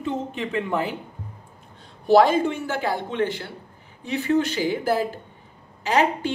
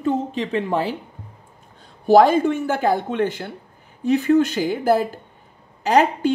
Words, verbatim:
to keep in mind while doing the calculation, if you say that at t